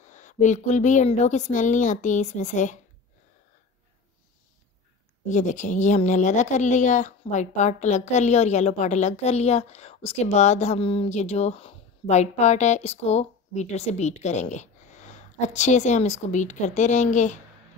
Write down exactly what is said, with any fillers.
बिल्कुल भी अंडों की स्मेल नहीं आती इसमें से। ये देखें, ये हमने अलग कर लिया, वाइट पार्ट अलग कर लिया और येलो पार्ट अलग कर लिया। उसके बाद हम ये जो वाइट पार्ट है इसको बीटर से बीट करेंगे, अच्छे से हम इसको बीट करते रहेंगे।